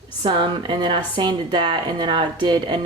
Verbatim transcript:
some, and then I sanded that, and then I did another